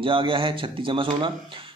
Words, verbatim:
आ गया है छत्तीस जमा सोलह,